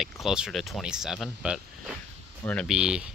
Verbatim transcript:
like closer to twenty-seven, but we're gonna be